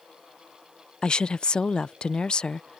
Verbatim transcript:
I should have so loved to nurse her,